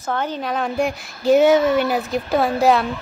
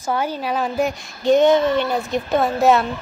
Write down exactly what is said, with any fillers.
sorry, என்னால் வந்து give away winners gift வந்து